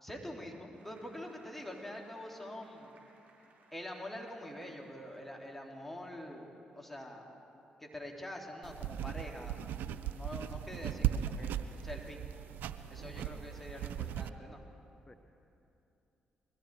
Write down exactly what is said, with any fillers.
Sé tú mismo, porque es lo que te digo, al final y al cabo son... El amor es algo muy bello, pero el, el amor, o sea, que te rechacen, ¿no? Como pareja, no, no quiere decir como que sea el fin. Eso yo creo que sería lo importante, ¿no?